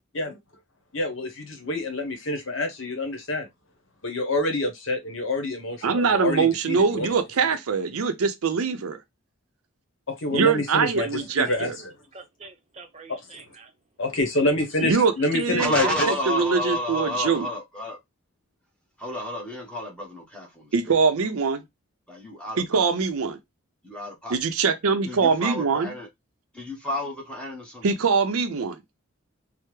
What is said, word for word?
Yeah, yeah. Well, if you just wait and let me finish my answer, you'd understand. But you're already upset and you're already emotional. I'm not emotional. You're a kafir. You're a disbeliever. Okay, well, you're let me finish my disbeliever answer. Stuff are you saying, man? Okay, so let me finish. You're let me finish my the religion for a joke. Hold up, hold up. You didn't call that brother no kafir. He called me one. Like you out of he called me one. You out of pocket. Did you check him? He Did called me one. Did you follow the Quran and the Sunnah? He called me one.